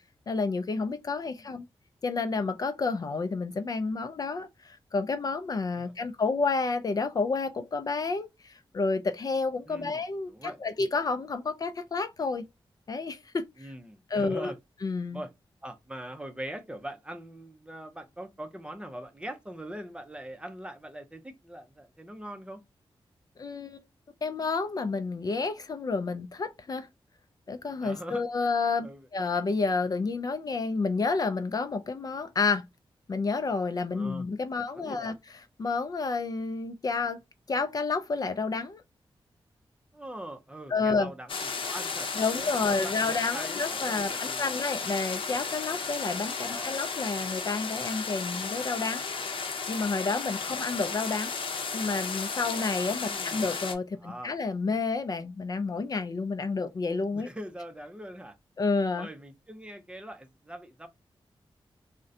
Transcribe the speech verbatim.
Nên là nhiều khi hổng biết có hay không, cho nên nào mà có cơ hội thì mình sẽ mang món đó. Còn cái món mà canh khổ qua thì đó, khổ qua cũng có bán, rồi thịt heo cũng có Ừm, bán, đúng chắc đấy. là chỉ có hổng hổng có cá thác lác thôi. Đấy. Ừm, Ừ, ừm. ôi, ờ, mà hồi bé, kiểu, bạn ăn, ơ, bạn có có cái món nào mà bạn ghét xong rồi lên bạn lại ăn lại, bạn lại thấy thích, lại lại thấy nó ngon không? Ừm, cái món mà mình ghét xong rồi mình thích hả? Để coi hồi xưa Ờ, ừ. giờ bây giờ tự nhiên nói nghe mình nhớ là mình có một cái món à, mình nhớ rồi là Ờ, mình cái món, món gì ơ, bạn? món, ơ, chao cháo cá lóc với lại rau đắng. Ờ, ừ, nghe Ừ. rau đắng thì khó ăn thật, Đúng rồi, bạn rau bạn đắng trai rất là bánh canh ấy, mà cháo cá lóc với lại bánh canh cá lóc là người ta phải ăn kèm với rau đắng. Nhưng mà hồi đó mình không ăn được rau đắng, nhưng mà sau này á mình ăn được Ừm, rồi thì mình khá wow! là mê ấy bạn, mình ăn mỗi ngày luôn, mình ăn được vậy luôn ấy. Rau đắng luôn hả? Ừ. Ôi, mình chưa nghe cái loại gia vị rau